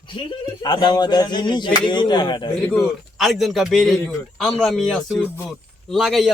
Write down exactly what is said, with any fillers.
আদা মাদা চিনি ভেরি গুড আরেকজন কা ভেরি গুড আমরা মিয়া সুট বুট লাগাইয়া